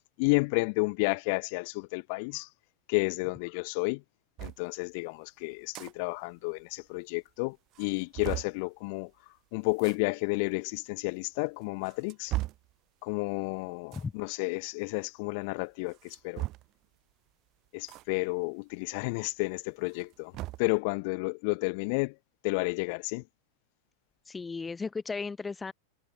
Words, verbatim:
y emprende un viaje hacia el sur del país, que es de donde yo soy. Entonces, digamos que estoy trabajando en ese proyecto y quiero hacerlo como un poco el viaje del héroe existencialista, como Matrix, como, no sé, es, esa es como la narrativa que espero, espero utilizar en este, en este proyecto. Pero cuando lo, lo termine, te lo haré llegar, ¿sí? Sí, se escucha bien interesante.